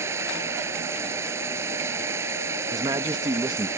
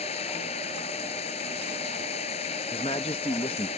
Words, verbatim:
His Majesty listened